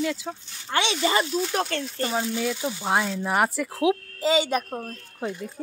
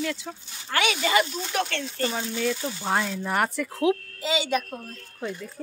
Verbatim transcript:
নিয়েছো? আরে দেখো দুটো ক্যান্সেল। তোমার মেয়ে তো বায়না আছে খুব। এই দেখো, কই দেখি।